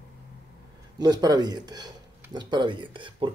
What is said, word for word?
No es para billetes, no es para billetes.